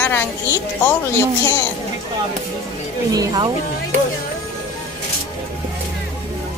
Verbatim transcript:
Sekarang eat all you can. Ini how?